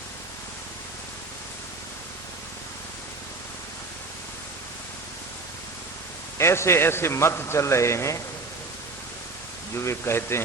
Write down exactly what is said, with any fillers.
ऐसे ऐसे मत चल रहे हैं जो वे कहते